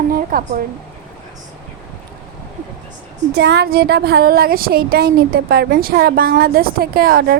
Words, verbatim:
কানের কাপড় যার যেটা ভালো লাগে সেইটাই নিতে পারবেন। সারা বাংলাদেশ থেকে অর্ডার